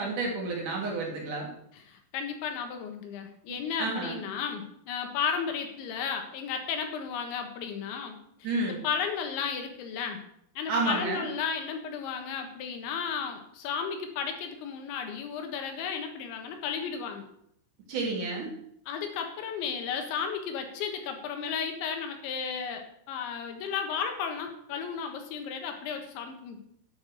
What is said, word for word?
சண்டை இப்ப உங்களுக்கு ஞாபகம் வருதுங்களா? கண்டிப்பா ஞாபகம் வருதுங்க. என்ன ஆஹா. அப்படின்னா, அ பாரம்பரியத்துல எங்க அத்தை என்ன பண்ணுவாங்க அப்படின்னா, இந்த ம். பழங்கள்லாம் இருக்குல்ல, அந்த ஆமாங்க. பழங்கள்லாம் என்ன பண்ணுவாங்க அப்படின்னா, சாமிக்கு படைக்கிறதுக்கு முன்னாடி ஒரு தடவ என்ன பண்ணிடுவாங்கன்னா, கழுவிடுவாங்க. சரிங்க. அதுக்கப்புறமேல சாமிக்கு வச்சதுக்கு அப்புறமேல இப்ப நமக்கு அ இதெல்லாம் வாழைப்பழம்லாம் கழுவணும் அவசியம் கிடையாது. அப்படியே வச்சு சாமி கும்பிட்டு